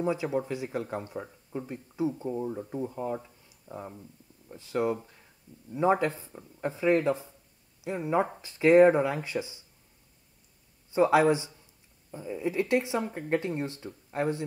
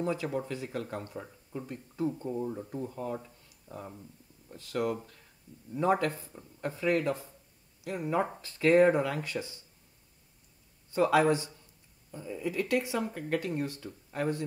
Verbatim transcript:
too much about physical comfort. Could be too cold or too hot. Um, so not af afraid of, you know, not scared or anxious. So I was, uh, it, it takes some getting used to. I was in